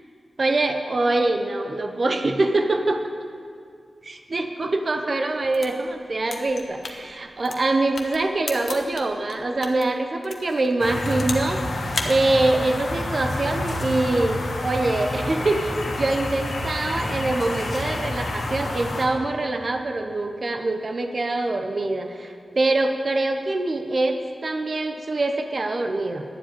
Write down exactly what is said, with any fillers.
Oye, oye, no, no puedo. Disculpa, pero me dio demasiada risa. O- A mí, tú sabes que yo hago yoga, o sea, me da risa porque me imagino eh, esa situación y, oye, yo intentaba en el momento de relajación, he estado muy relajada, pero nunca, nunca me he quedado dormida. Pero creo que mi ex también se hubiese quedado dormido.